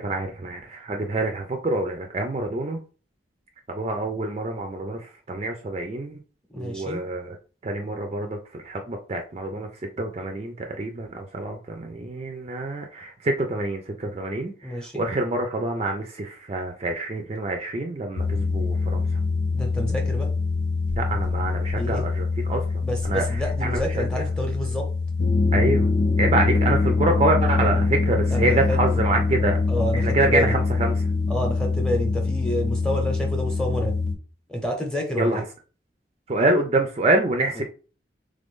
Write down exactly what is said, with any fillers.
انا عارف انا عارف هجيبها لك، هفكر واقول لك. ايام مارادونا خدوها اول مره مع مارادونا في تمانية وسبعين، ماشي. وتاني مره برضك في الحقبه بتاعت مارادونا في ستة وتمانين تقريبا او سبعة وتمانين، آه، ستة وتمانين ستة وتمانين. ماشي. واخر مره خدوها مع ميسي في في ألفين واتنين وعشرين لما كسبوا فرنسا. ده انت مذاكر بقى؟ لا انا ما انا بشجع ايه الارجنتين اصلا. بس بس انا لا دي احنا مذاكره، انت بنشجع. عارف التواريخ بالظبط. ايوه عيب عليك، انا في الكوره قوي بقى على فكره، بس هي انا جت خدت حظ معاك كده. اه انا احنا خدت كده جاينا بالي. خمسة خمسة. اه انا خدت بالي، انت في المستوى اللي انا شايفه ده مستوى مرعب. انت قعدت تذاكر ولا يلا ايه؟ هس- سؤال قدام سؤال ونحسب